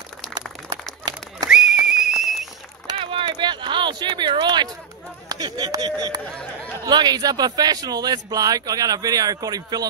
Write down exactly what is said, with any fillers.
Don't worry about the hole, she'll be right. Look, he's a professional, this bloke. I got a video recording film.